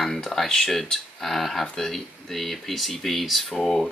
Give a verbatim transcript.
and I should uh, have the, the P C Bs for